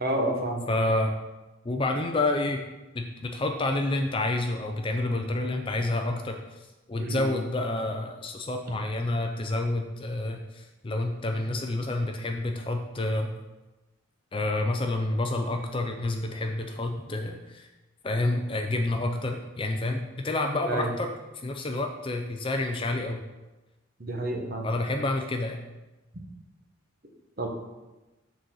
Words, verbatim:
اه اه ف فاهم. وبعدين بقى ايه، بت... بتحط عليه اللي انت عايزه او بتعمله بالطريقه اللي انت عايزها اكتر، وتزود بقى صوصات معينه، تزود آه، لو انت من الناس اللي مثلا بتحب تحط آه، مثلا بصل اكتر، الناس بتحب تحط آه، فاهم آه، جبنه اكتر، يعني فاهم بتلعب بقى ايوه، براحتك، وفي نفس الوقت السعر مش عالي قوي. دي حقيقة فعلا. فانا بحب اعمل كده يعني. طب